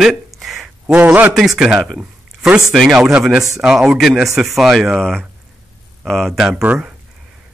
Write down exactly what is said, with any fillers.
it? Well, a lot of things could happen. First thing, I would have an S, I would get an S F I uh, uh, damper.